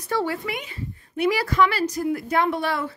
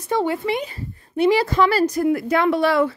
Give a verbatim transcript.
Still with me? Leave me a comment in, down below